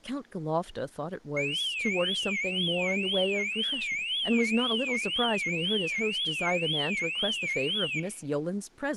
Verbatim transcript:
Count Galofta thought it was to order something more in the way of refreshment, and was not a little surprised when he heard his host desire the man to request the favor of Miss Yoland's presence.